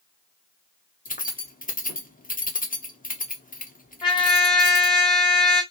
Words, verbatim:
(no speech)